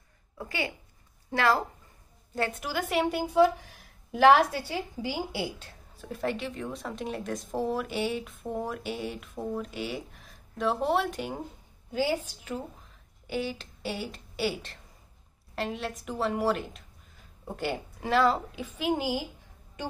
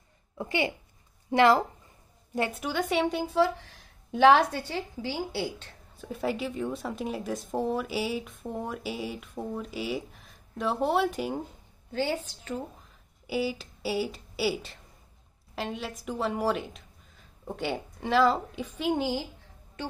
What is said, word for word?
Okay, now let's do the same thing for last digit being eight. So if I give you something like this, four, eight, four, eight, four, eight, the whole thing raised to eight, eight, eight. And let's do one more eight. Okay, now if we need to